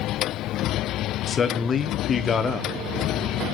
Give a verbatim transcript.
Suddenly he got up.